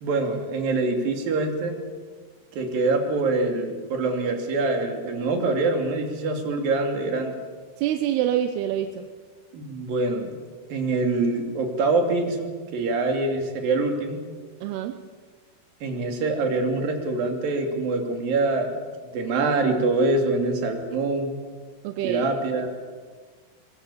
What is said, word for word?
Bueno, en el edificio este que queda por el, por la universidad, el, el nuevo que abrieron, un edificio azul grande, grande. Sí, sí, yo lo he visto, yo lo he visto. Bueno, en el octavo piso, que ya sería el último, Ajá. en ese abrieron un restaurante como de comida de mar y todo eso, venden salmón, Ok. tilapia.